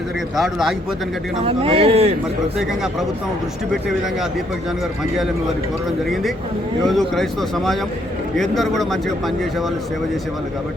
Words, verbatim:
జరిగే దాడులు ఆగిపోతాను గట్టిగా నమ్ముతున్నాం. మరి ప్రత్యేకంగా ప్రభుత్వం దృష్టి పెట్టే విధంగా దీపక్ జాన్ గారు పనిచేయాలని వారికి కోరడం జరిగింది. ఈరోజు క్రైస్తవ సమాజం అందరూ కూడా మంచిగా పనిచేసే వాళ్ళు, సేవ చేసేవాళ్ళు కాబట్టి